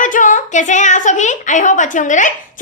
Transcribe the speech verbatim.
कैसे हैं आप सभी? आई होप अच्छे होंगे, राइट?